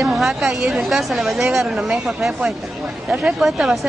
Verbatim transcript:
Hacemos acá y en el caso le va a llegar una mejor respuesta. La respuesta va a ser